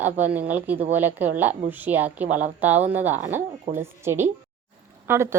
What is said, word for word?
അപ്പോൾ നിങ്ങൾക്ക് ഇതുപോലെയൊക്കെയുള്ള ബുഷിയാക്കി വളർത്താവുന്നതാണ് കുളിച്ചെടി. അടുത്ത